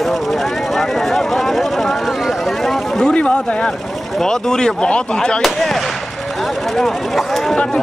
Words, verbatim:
दूरी बहुत है यार, बहुत दूरी है, बहुत ऊंचाई है।